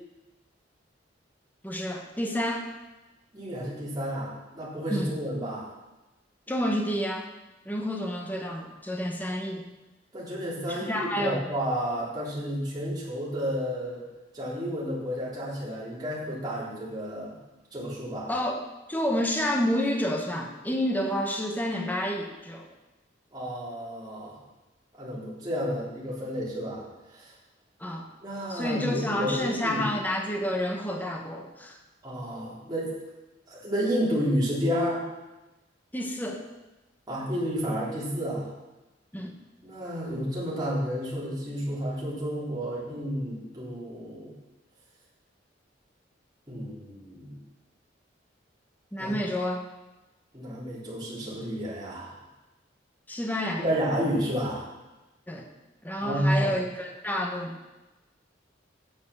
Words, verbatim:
不是，第三。英语还是第三啊？那不会是中文吧？嗯、中文是第一啊，人口总量最大，九点三亿。那九点三亿的话，但是全球的讲英文的国家加起来应该会大于这个这个数吧？哦，就我们是按母语者算，英语的话是三点八亿只有。哦，按照这样的一个分类是吧？啊、嗯，所以就想剩下还有哪几个人口大国？哦，那那印度语是第二，第四。啊，印度语反而第四啊。嗯。那有这么大的人说的基数，还说中国、印度，嗯。南美洲啊。南美洲是什么语言呀？西班牙。西班牙语是吧？对，然后还有一个大陆。